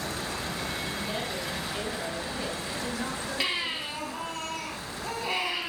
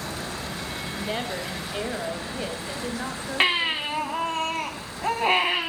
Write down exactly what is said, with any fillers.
Never an arrow hit that did not go.